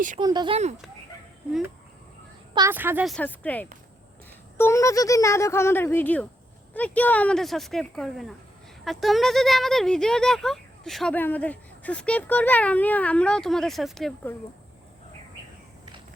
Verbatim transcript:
কোনটা জানো? হুম পাঁচ হাজার সাবস্ক্রাইব। তোমরা যদি না দেখো আমাদের ভিডিও তাহলে কেউ আমাদের সাবস্ক্রাইব করবে না, আর তোমরা যদি আমাদের ভিডিও দেখো তো সবাই আমাদের সাবস্ক্রাইব করবে, আর আমিও আমরাও তোমাদের সাবস্ক্রাইব করব।